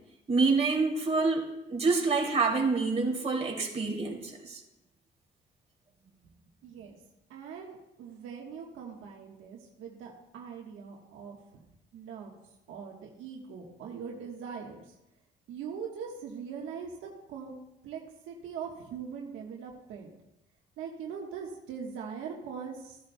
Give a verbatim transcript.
Meaningful, just like having meaningful experiences. Yes, and when you combine this with the idea of nerves or the ego or your desires, you just realize the complexity of human development. Like, you know, this desire cons-